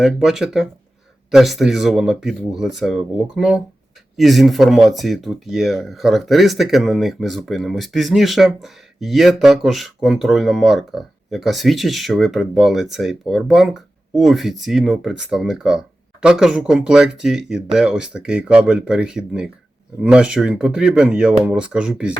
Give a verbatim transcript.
Як бачите, теж стилізовано під вуглецеве волокно. Із інформації тут є характеристики, на них ми зупинимось пізніше. Є також контрольна марка, яка свідчить, що ви придбали цей павербанк у офіційного представника. Також у комплекті йде ось такий кабель-перехідник. На що він потрібен, я вам розкажу пізніше.